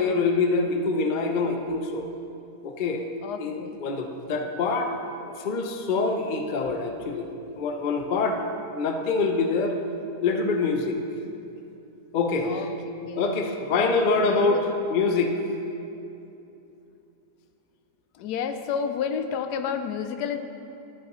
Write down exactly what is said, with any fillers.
will be there Bhikkhu Vinayakam, I think so. Okay. Okay. He, one the, that part, full song he covered actually. One one part, nothing will be there. Little bit music. Okay. Okay. Okay. Final word about music. Yes, so when we talk about musical